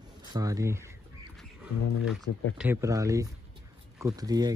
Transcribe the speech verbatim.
ਸਾਰੀ ਇਹਨਾਂ ਨੇ ਵਿੱਚ ਪੱਠੇ ਪਰਾਲੀ ਕੁੱਤਦੀ ਹੈ।